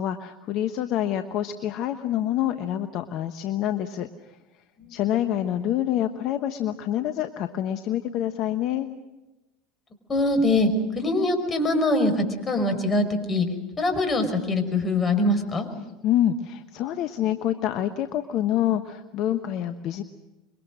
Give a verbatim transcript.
はフリー素材や公式配布のものを選ぶと安心なんです。社内外のルールやプライバシーも必ず確認してみてくださいね。ところで、国によってマナーや価値観が違うとき、トラブルを避ける工夫はありますか？うん、そうですね。こういった相手国の文化やビジ